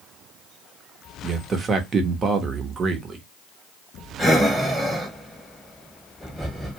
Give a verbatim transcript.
Yet the fact didn't bother him greatly.